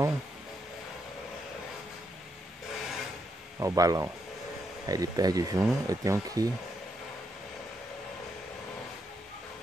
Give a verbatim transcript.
Olha o balão. Aí ele perde junto, eu tenho que